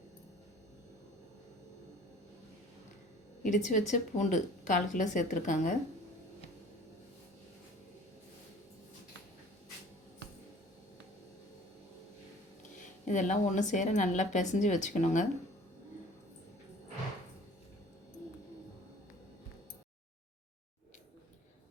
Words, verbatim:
இடித்து வச்ச பூண்டு கால் கிலோ சேர்த்துருக்காங்க. இதெல்லாம் ஒன்று சேர நல்லா பிசைஞ்சு வச்சுக்கணுங்க.